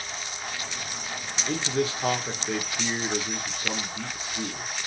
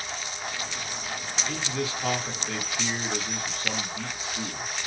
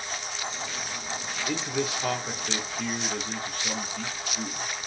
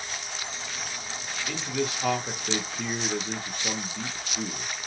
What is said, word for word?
Into this topic they peered as into some deep pool.